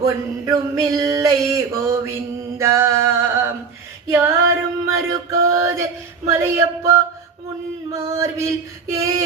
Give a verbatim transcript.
ஒன்றுமில்லை கோவிந்தா. யாரும் மறுக்காத மலையப்பா உன் மார்பில் ஏ